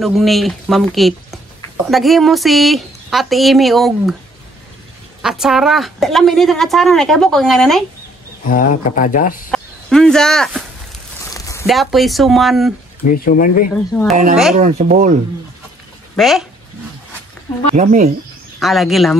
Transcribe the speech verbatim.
og ni Ma'am Kate. Naghimo si Ate Imi og atsara. Lami ni tang atsara na kay bukog nga nanay? Ha, kapajas. Unza. Dapoy suman. May suman be. Ay naron sa bowl. Be? Lami. Ah, lagi lami.